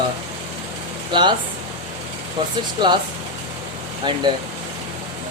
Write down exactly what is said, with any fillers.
uh, class for sixth class, and uh,